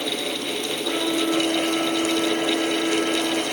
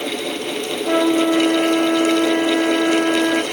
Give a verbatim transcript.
(no speech)